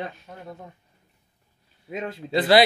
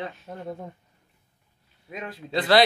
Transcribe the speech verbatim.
Yes, bhai.